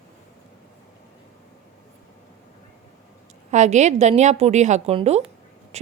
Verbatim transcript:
ಹಾಗೆ ಧನಿಯಾ ಪುಡಿ ಹಾಕ್ಕೊಂಡು